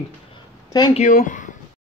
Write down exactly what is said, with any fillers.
Thank you.